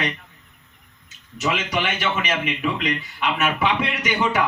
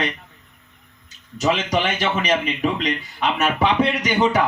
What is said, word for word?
জলের তলায় যখনই আপনি ডুবলেন আপনার পাপের দেহটা